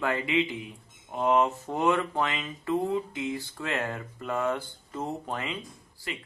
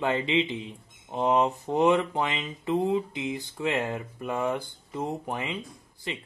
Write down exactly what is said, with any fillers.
by dt of four point two t square plus two point six.